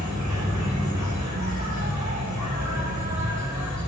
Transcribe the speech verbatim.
(no speech)